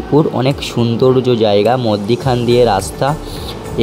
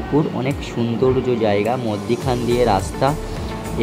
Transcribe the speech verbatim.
অনেক সৌন্দর্য জায়গা, মধ্যিখান দিয়ে রাস্তা।